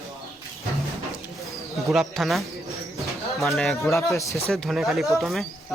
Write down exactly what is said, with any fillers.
গুড়াপ থানা, মানে গুড়াপের শেষে ধনেখালি প্রথমে।